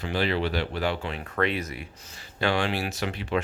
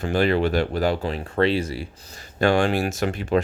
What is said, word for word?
familiar with it without going crazy. Now, I mean, some people are